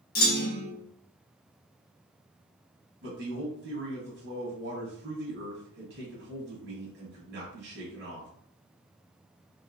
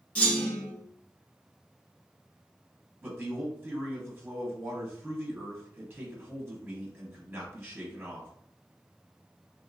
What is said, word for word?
But the old theory of the flow of water through the earth had taken hold of me and could not be shaken off.